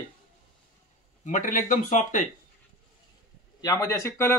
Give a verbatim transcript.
Material एकदम soft आहे. यामध्ये असे कलर